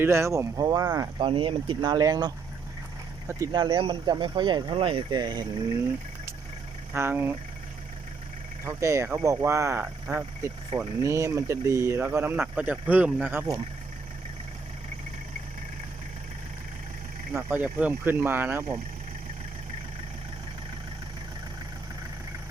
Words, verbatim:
เรื่อยๆครับผมเพราะว่าตอนนี้มันติดหน้าแรงเนาะถ้าติดหน้าแรงมันจะไม่ค่อยใหญ่เท่าไหร่แต่เห็นทางเท่าแก่เขาบอกว่าถ้าติดฝนนี้มันจะดีแล้วก็น้ำหนักก็จะเพิ่มนะครับผมน้ำหนักก็จะเพิ่มขึ้นมานะครับผม